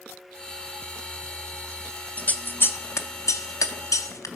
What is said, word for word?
(no speech)